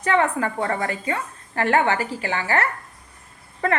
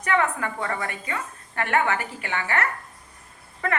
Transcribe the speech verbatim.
பச்சை வாசனை போகிற வரைக்கும் நல்லா வதக்கிக்கலாங்க. இப்போ